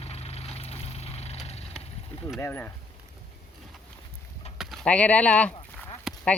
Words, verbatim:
มันถึงแล้วนะตายแค่นั้นเหรอ